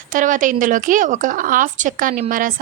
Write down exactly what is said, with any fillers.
తర్వాత ఇందులోకి ఒక హాఫ్ చెక్క నిమ్మరసం,